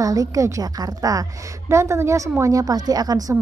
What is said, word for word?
balik ke Jakarta. Dan tentunya semuanya pasti akan